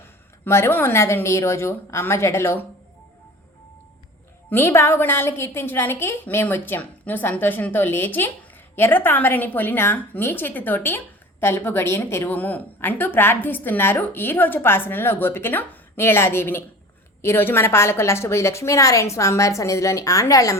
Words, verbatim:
మరువ ఉన్నదండి ఈరోజు అమ్మ జడలో. నీ భావగుణాలను కీర్తించడానికి మేము వచ్చాం. నువ్వు సంతోషంతో లేచి ఎర్ర తామరని పొలిన నీ చేతితోటి తలుపు గడియని తెరువుము అంటూ ప్రార్థిస్తున్నారు ఈరోజు పాసనంలో గోపికలు నీలాదేవిని. ఈరోజు మన పాలకొల్లు అష్టభుజ లక్ష్మీనారాయణ స్వామివారి సన్నిధిలోని ఆండాళ్ళమ్మ